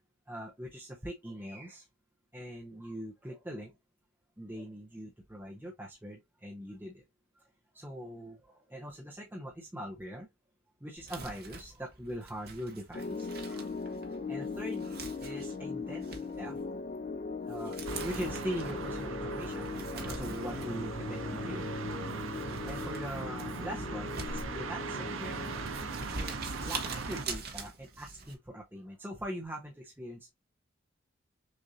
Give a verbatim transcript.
uh, which is the fake emails, and you click the link. They need you to provide your password, and you did it. So, and also the second one is malware, which is a virus that will harm your device. And third is identity theft, uh, which is stealing your personal information and also what to prevent you doing. And for the last one, which is ransomware, it's blocking your data and asking for a payment. So far, you haven't experienced